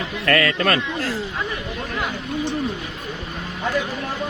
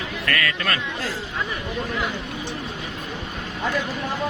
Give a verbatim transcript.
Eh teman.